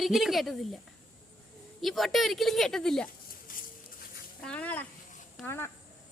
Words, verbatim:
ഒരിക്കലും കേട്ടതില്ല. ഈ പൊട്ട ഒരിക്കലും കേട്ടതില്ല. കാണാടാ കാണാ.